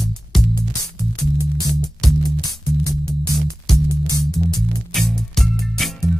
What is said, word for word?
(no speech)